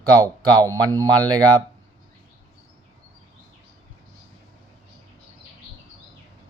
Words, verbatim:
เก่าเก่ามันมันเลยครับ